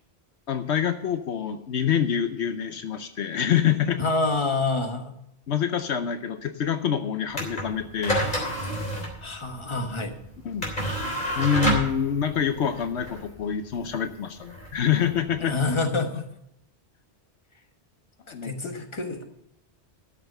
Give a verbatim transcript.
あの大学高校にねん留留年しましてはあ。なぜか知らないけど哲学の方に目覚めて、はあ、はい。うん、うーんなんかよくわかんないことをこういつも喋ってましたね。なんかもう哲学、